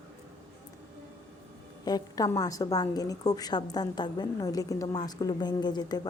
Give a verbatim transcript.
একটা মাছও ভাঙেনি, খুব সাবধান থাকবেন, নইলে কিন্তু মাছগুলো ভেঙে যেতে পারে।